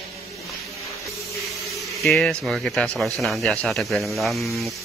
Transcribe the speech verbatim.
Oke, semoga kita selalu senantiasa ada dalam